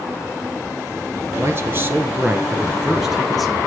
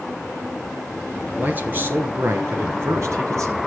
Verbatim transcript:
The lights were so bright that at first he could see